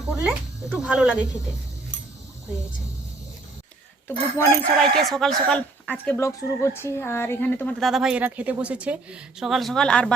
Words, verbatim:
করলে একটু ভালো লাগে খেতে। হয়ে গেছে। তো গুড মর্নিং সবাইকে, সকাল সকাল আজকে ব্লগ শুরু করছি। আর এখানে তোমাদের দাদা ভাই এরা খেতে বসেছে সকাল সকাল। আর